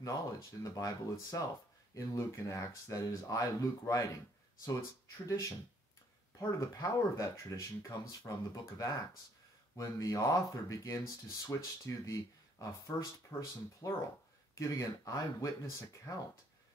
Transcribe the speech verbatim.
acknowledged in the Bible itself, in Luke and Acts, that it is I, Luke, writing. So it's tradition. Part of the power of that tradition comes from the book of Acts, when the author begins to switch to the uh, first person plural, giving an eyewitness account.